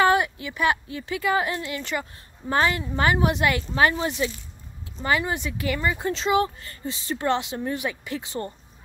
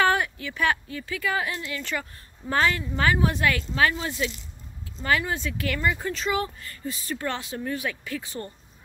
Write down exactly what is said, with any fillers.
out, you pa you pick out an intro. Mine mine was like mine was a mine was a gamer control. It was super awesome. It was like Pixel.